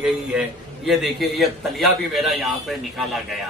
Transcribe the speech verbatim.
यही है। ये देखिए, ये तलिया भी मेरा यहाँ पे निकाला गया।